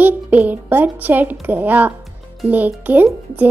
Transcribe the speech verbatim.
एक पेड़ पर चढ़ गया, लेकिन